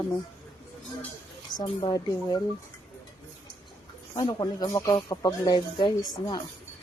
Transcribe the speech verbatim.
Ano, somebody will ano ko nito makakapag live guys nga